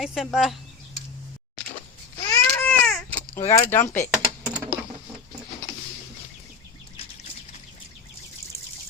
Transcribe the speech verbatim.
Hey, Simba. We gotta dump it.